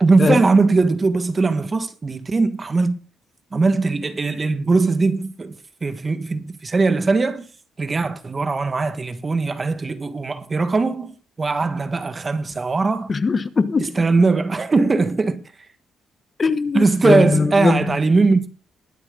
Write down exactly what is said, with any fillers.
بالفعل عملت كده يا دكتور، بس طلع من الفصل دقيقتين، عملت عملت ال- ال- ال- البروسيس دي في في في, في ثانيه الا ثانيه. رجعت لورا وانا معايا تليفوني عليه تلي... وم- في رقمه، وقعدنا بقى خمسه ورا، استلمناه بقى. الاستاذ بجد قاعد بجد. على اليمين